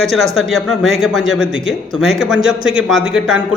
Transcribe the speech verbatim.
আছে রাস্তাটি আপনার মেহকে পাঞ্জাবের দিকে। তো মেহকে পাঞ্জাব থেকে বাঁ দিকে টার্ন